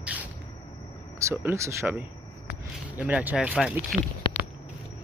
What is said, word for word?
So it looks so shabby. Let me not try to find the key.